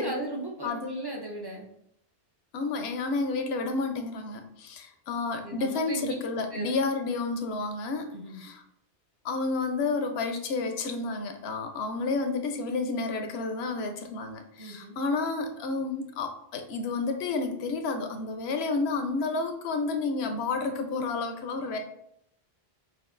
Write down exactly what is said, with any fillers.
அது ரொம்ப அது பவர்ஃபுல்ல அத விட. ஆமா. எ ஆனா எங்க வீட்ல விடமாட்டேங்கிறாங்க. ஆ இது ரொம்பவே டிஃபென்ஸ் இருக்குல்ல, டீப் டிஆர்டிஓன்னு சொல்லுவாங்க. ம்ஹ்ம். அவங்க வந்து ஒரு பரீட்சை வச்சிருந்தாங்க. அ அவங்களே வந்துட்டு சிவில் இன்ஜினியர் எடுக்கிறது தான் அத வச்சிருந்தாங்க. ம்ஹ்ம். ஆனா, ம் அ இது வந்துட்டு எனக்கு தெரியல. அது அந்த வேலைய வந்து அந்த அளவுக்கு வந்து நீங்க பார்டருக்கு போற அளவுக்குலாம் ஒரு வே